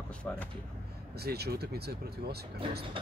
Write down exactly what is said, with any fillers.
stvarati. Sljedeća utakmica je protiv Osijeka.